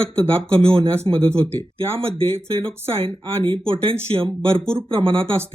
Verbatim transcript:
रक्तदाब कमी होण्यास मदत होते. त्यामध्ये फेनोक्साईन आणि पोटॅशियम भरपूर प्रमाणात असते.